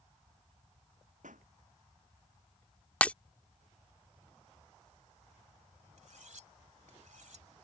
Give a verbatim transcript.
(no speech)